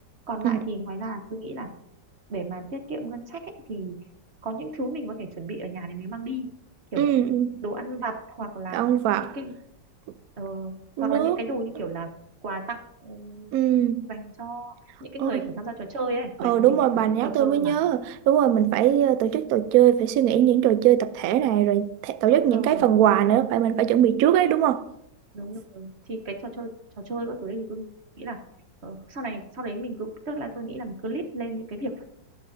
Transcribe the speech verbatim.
Còn lại thì ngoài ra tôi nghĩ là để mà tiết kiệm ngân sách ấy, thì có những thứ mình có thể chuẩn bị ở nhà để mình mang đi, kiểu ừ, đồ ăn vặt hoặc là ăn vặt, những cái uh, hoặc là những cái đồ như kiểu là quà tặng ừ. dành cho những cái người ừ. tham gia trò chơi ấy. Ờ đúng rồi, bà nhắc tôi mới nhớ. Đúng rồi, mình phải tổ chức trò chơi, phải suy nghĩ những trò chơi tập thể này, rồi tổ chức những cái phần quà nữa, phải mình phải chuẩn bị trước ấy, đúng không? Đúng rồi. Thì cái trò chơi trò chơi các thứ đấy thì tôi nghĩ là uh, sau này sau đấy mình cứ tức là tôi nghĩ là mình cứ list lên những cái việc